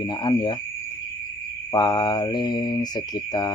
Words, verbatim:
binaan ya, paling sekitar